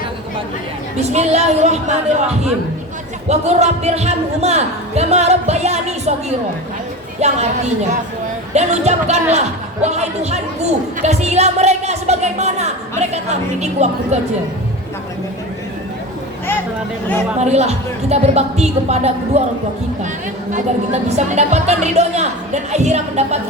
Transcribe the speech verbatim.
Bismillahirrahmanirrahim. Wa qur rabbirhamhuma kama rabbayani shaghira. Yang artinya, dan ucapkanlah, wahai Tuhanku, kasihilah mereka sebagaimana mereka telah mendidik waktu kecil. Marilah kita berbakti kepada kedua orang tua kita agar kita bisa mendapatkan ridhonya dan akhirnya mendapatkan